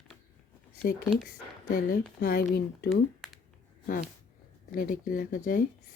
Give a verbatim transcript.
sec x তাহলে five into half, তাহলে এটা কি লেখা যায়